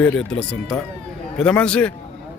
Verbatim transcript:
పేరు ఎద్దుల సంత. పెద్ద మనిషి